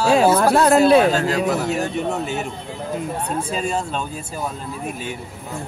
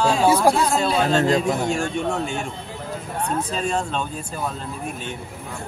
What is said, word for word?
ఈ రోజుల్లో లేరు, సిన్సియర్ గా లవ్ చేసే వాళ్ళు అనేది లేరు.